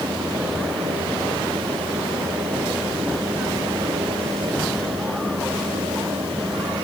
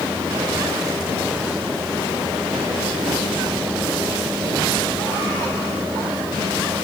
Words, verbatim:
(no speech)